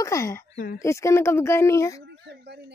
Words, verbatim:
का है तो इसके अंदर कभी गए नहीं है।